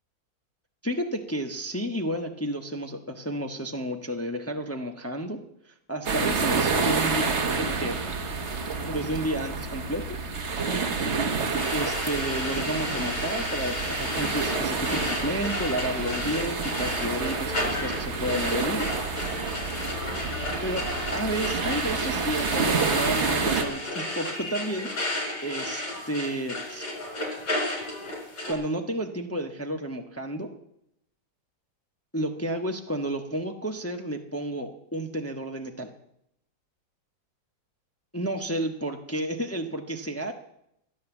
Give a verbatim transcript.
Fíjate que sí, igual aquí lo hacemos, hacemos eso mucho, de dejarlo remojando, hasta a veces desde un día entero, desde un día antes completo, este, lo dejamos remojar para entonces que se quite el pigmento, lavarlo bien, quitar polvoritos que después que se puedan adherir. Pero a veces, hay veces, y acá en Guatemala nos pasa un poco también, este, cuando no tengo el tiempo de dejarlo remojando, lo que hago es cuando lo pongo a cocer, le pongo un tenedor de metal. No sé el por qué, el por qué sea,